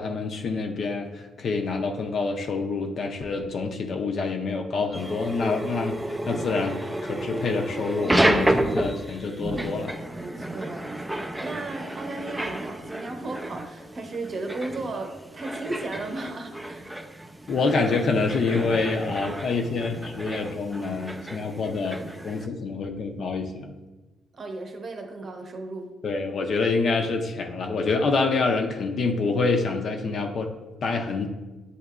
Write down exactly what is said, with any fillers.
他们去那边可以拿到更高的收入，但是总体的物价也没有高很多，那那那自然可支配的收入，挣的钱就多多了。那澳大利亚人往新加坡跑，他是觉得工作太清闲了吗？我感觉可能是因为啊，在一些职业中呢，新加坡的工资可能会更高一些。哦，也是为了更高的收入。对，我觉得应该是钱了。我觉得澳大利亚人肯定不会想在新加坡待很